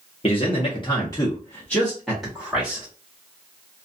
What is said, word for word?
It is in the nick of time, too, just at the crisis.